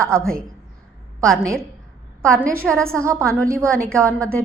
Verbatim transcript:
अभय. पारनेर पारनेर शहरासह पानोली व अनेक गावांमध्ये